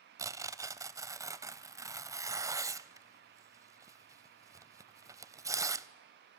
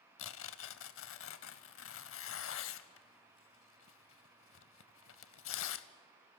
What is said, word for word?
(no speech)